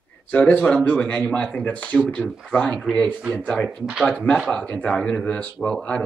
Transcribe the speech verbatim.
So that's what I'm doing, and you might think that's stupid to try and create the entire, try to map out the entire universe. Well, I don't